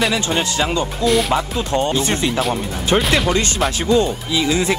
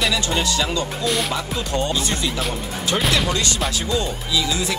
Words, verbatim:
때는 전혀 지장도 없고 맛도 더 있을 수 있다고 합니다. 절대 버리지 마시고 이 은색